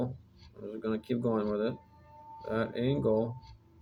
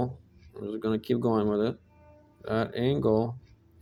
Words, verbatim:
I'm just going to keep going with it. That angle